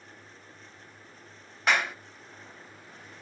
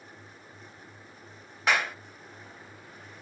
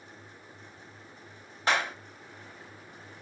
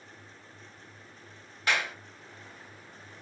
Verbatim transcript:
(no speech)